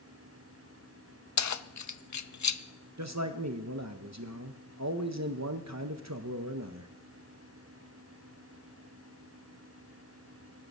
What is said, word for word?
Just like me when I was young, always in one kind of trouble or another.